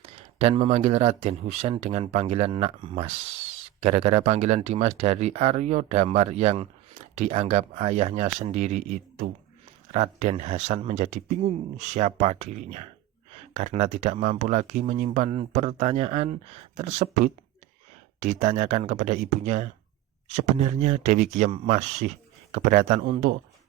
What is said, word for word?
dan memanggil Raden Husein dengan panggilan Nak Mas. Gara-gara panggilan Dimas dari Aryo Damar yang dianggap ayahnya sendiri itu, Raden Hasan menjadi bingung siapa dirinya. Karena tidak mampu lagi menyimpan pertanyaan tersebut, ditanyakan kepada ibunya, sebenarnya Dewi Kiem masih keberatan untuk